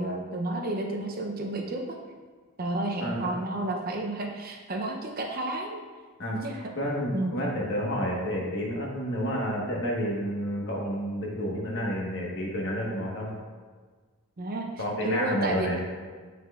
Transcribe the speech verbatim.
Ờ, đừng nói đi để tụi nó sẽ chuẩn bị trước á. Trời ơi, hẹn hò À, nhau là phải phải, phải báo trước cả tháng à, chứ. Ừ. Vâng, vâng, để tớ hỏi để tí nữa nếu mà tiện đây thì cậu định rủ như thế này để tí tớ nhắn cho chúng nó không? À, có cái phải nào luôn tại mà vì này